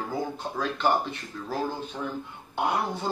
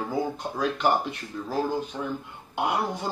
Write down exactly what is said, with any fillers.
roll, red carpet should be rolled out for him all over